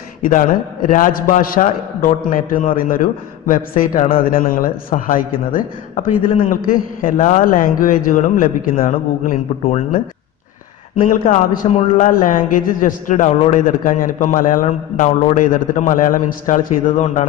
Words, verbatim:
ഇതാണ് Rajbhasha dot net എന്ന് പറയുന്നൊരു വെബ്സൈറ്റാണ് അതിനെ നിങ്ങൾ സഹായിക്കുന്നത്. അപ്പോൾ ഇതിൽ നിങ്ങൾക്ക് എല്ലാ ലാംഗ്വേജുകളും ലഭിക്കുന്നതാണ് ഗൂഗിൾ ഇൻപുട്ട് ടൂളിന്. നിങ്ങൾക്ക് ആവശ്യമുള്ള ലാംഗ്വേജ് ജസ്റ്റ് ഡൗൺലോഡ് ചെയ്തെടുക്കാൻ ഞാനിപ്പോൾ മലയാളം ഡൗൺലോഡ് ചെയ്തെടുത്തിട്ട് മലയാളം ഇൻസ്റ്റാൾ ചെയ്തതുകൊണ്ടാണ്